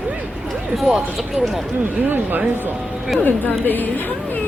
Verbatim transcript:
고소하죠, 짭조름하고. 응, 음, 맛있어. 이거 괜찮은데 이 향이